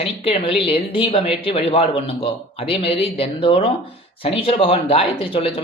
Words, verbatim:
சனிக்கிழமைகளில் எல் தீபம் ஏற்றி வழிபாடு பண்ணுங்கோ. அதே மாதிரி தினந்தோறும் சனீஸ்வர பகவான் காயத்ரி சொல்ல சொல்ல